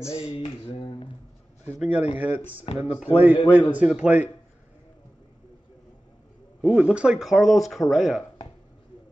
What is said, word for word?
Amazing. He's been getting hits. And then the plate. Wait, let's see the plate. Ooh, it looks like Carlos Correa.